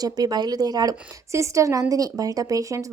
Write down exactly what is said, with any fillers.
చెప్పి బయలుదేరాడు. సిస్టర్ నందిని బయట పేషెంట్స్